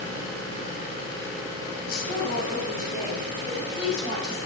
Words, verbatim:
Please watch